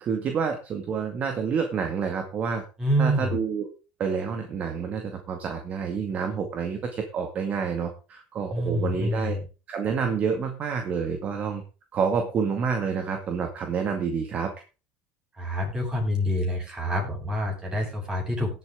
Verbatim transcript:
คือคิดว่าส่วนตัวน่าจะเลือกหนังแหละครับ เพราะว่าอืถ้า ถ้าดูม ไปแล้วเนี่ย หนังมันน่าจะทำความสะอาดง่าย ยิ่งน้ำหก อะไรงี้ ก็เช็ดออกได้ง่ายเนาะ ก็ อืโอ้โฮ วันนี้ได้ม ๆ คำแนะนำเยอะมาก ๆ เลย ก็ต้องขอขอบคุณมาก ๆ เลยนะครับ สำหรับคำแนะนำดี ๆ ครับ ครับ ด้วยความยินดีเลยครับ หวังว่าจะได้โซฟาที่ถูก